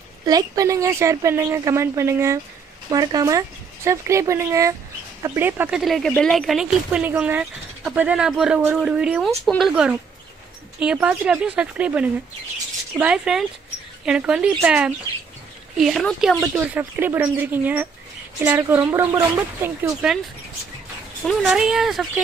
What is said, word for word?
Like பண்ணுங்கள், share பண்ணுங்கள், comment பண்ணுங்கள், மறக்காமல் சப்ஸ்கிரைப் பண்ணுங்கள். அப்படியே பக்கத்தில் இருக்க பெல் ஐக்கானே கிளிக் பண்ணிக்கோங்க. அப்போ தான் நான் போடுற ஒரு ஒரு வீடியோவும் உங்களுக்கு வரும். நீங்கள் பார்த்துட்டு அப்படியே சப்ஸ்கிரைப் பண்ணுங்கள். Bye friends. எனக்கு வந்து இப்போ இரநூத்தி ஐம்பத்தி ஒரு சப்ஸ்கிரைபர் வந்திருக்கீங்க. எல்லாருக்கும் ரொம்ப ரொம்ப ரொம்ப தேங்க்யூ ஃப்ரெண்ட்ஸ். இன்னும் நிறைய சப்ஸ்கிரைப்